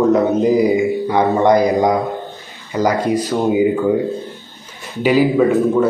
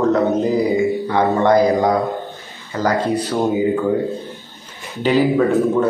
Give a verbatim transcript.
ஃபோனில் வந்து நார்மலாக எல்லா எல்லா கீஸும் இருக்குது. டெலீட் பட்டனும் கூட